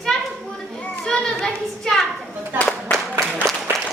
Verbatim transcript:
Дівчата будуть всюди захищати.